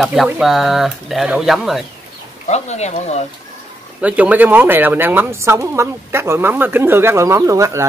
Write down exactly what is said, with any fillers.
Dập dập uh, để đổ giấm rồi. Ớt nữa nghe mọi người. Nói chung mấy cái món này là mình ăn mắm sống, mắm các loại mắm, kính thưa các loại mắm luôn á, là